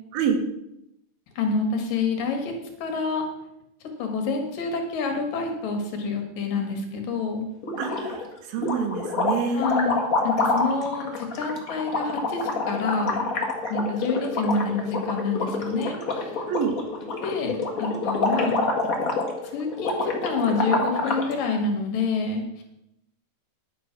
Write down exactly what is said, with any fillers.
はい。あの、私、来月からちょっと午前中だけアルバイトをする予定なんですけど、あ、そうなんですね。はい。なんかその時間帯がはちじから、えっと、じゅうにじまでの時間なんですよね。はい。で、えっと、まあ、通勤時間はじゅうごふんぐらいなので、